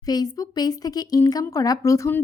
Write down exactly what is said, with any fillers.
Facebook page থেকে income করা প্রথম